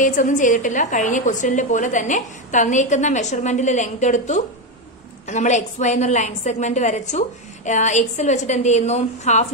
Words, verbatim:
ഒന്നും ചെയ്തിട്ടില്ല. കഴിഞ്ഞ ക്വസ്റ്റ്യനിൽ പോലെ തന്നെ തന്നേക്കുന്ന മെഷർമെന്റിൽ ലെങ്ത് എടുത്തു, നമ്മൾ എക്സ് വൈ എന്നൊരു ലൈൻ സെഗ്മെന്റ് വരച്ചു, എക്സിൽ വെച്ചിട്ട് എന്ത് ചെയ്യുന്നു, ഹാഫ്